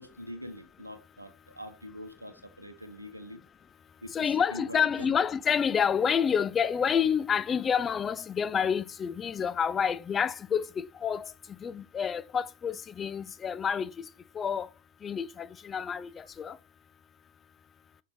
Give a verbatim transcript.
Legally, not, not have those uh, separated legally. So you Because want to tell me you want to tell me that when you get when an Indian man wants to get married to his or her wife, he has to go to the court to do uh, court proceedings, uh, marriages before doing the traditional marriage as well.